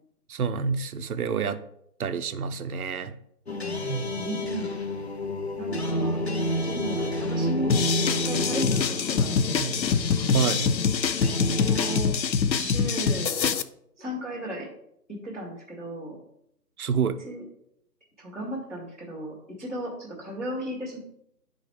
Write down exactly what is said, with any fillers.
そうなんです。それをやったりしますね。えー、なんか、そう、私も一回チャレンジしたことがあって、はい。もう週さんかいぐらい行ってたんですけど、すごい。一と頑張ってたんですけど、一度ちょっと風邪をひいてし